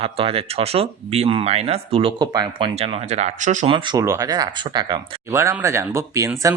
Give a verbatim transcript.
বাহাত্তর হাজার ছশো মাইনাস দু লক্ষ পঞ্চান্ন হাজার আটশো সমান ষোলো হাজার আটশো টাকা। এবার আমরা জানবো পেনশন